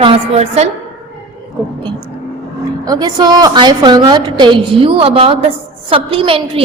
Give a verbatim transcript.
transversal. Okay. Okay, so I forgot to tell you about the supplementary